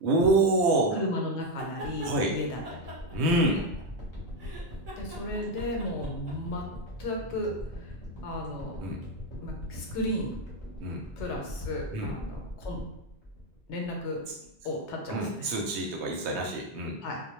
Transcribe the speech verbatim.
おお。車の中なり、はい。家だったり。うん。で、それでもう全くあの、うん。ま、スクリーンうん。プラス、あうん。の、こん連絡を断っちゃうんうん、ですね。通知とか一切なし。うん。はい。